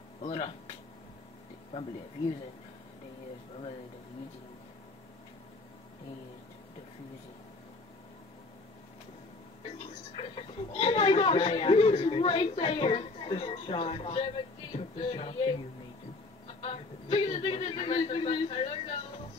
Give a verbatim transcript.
Hold on. They probably abusing. They is probably defusing. They is defusing. Oh my gosh, he's right there. This shot. Took the shot for you, Nathan. Look at this, look at this, look at this, look at this.